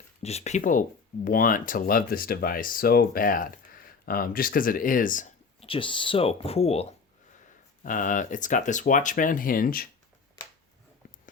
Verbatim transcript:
just people want to love this device so bad, um, just because it is just so cool. Uh, it's got this watch band hinge.